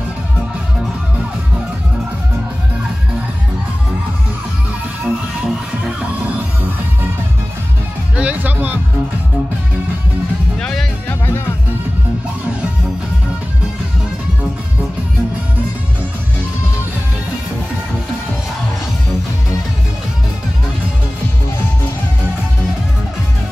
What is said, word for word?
要影相喎，有影有拍照啊！